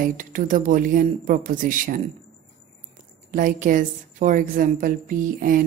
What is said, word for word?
to the Boolean proposition, like as for example P and